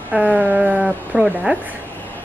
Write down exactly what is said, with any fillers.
uh, products